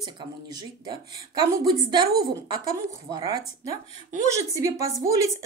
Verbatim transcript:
а кому не жить, да? Кому быть здоровым, а кому хворать, да? Может себе позволить